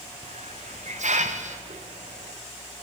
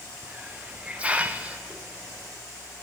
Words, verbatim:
(no speech)